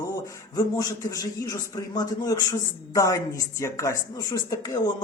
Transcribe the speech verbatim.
Ну, ви можете вже їжу сприймати, ну, як щось даність якась, ну, щось таке воно.